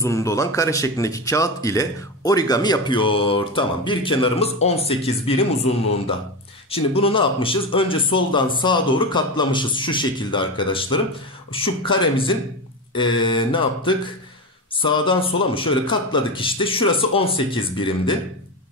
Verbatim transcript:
uzunluğunda olan kare şeklindeki kağıt ile origami yapıyor. Tamam, bir kenarımız on sekiz birim uzunluğunda. Şimdi bunu ne yapmışız? Önce soldan sağa doğru katlamışız şu şekilde arkadaşlarım. Şu karemizin ee, ne yaptık? Sağdan sola mı? Şöyle katladık işte. Şurası on sekiz birimdi.